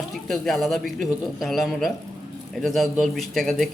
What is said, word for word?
প্লাস্টিকটা যদি আলাদা বিক্রি হতো তাহলে আমরা এটা যা দশ বিশ টাকা দিয়ে